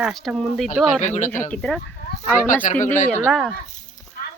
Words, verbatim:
ಅಷ್ಟ ಮುಂದೆ ಇದ್ದು ಅವ್ರು ಹಣ್ಣಿಗೆ ಹಾಕಿದ್ರು ಅವನ್ನ ತಿಂದ್ವಿ ಎಲ್ಲ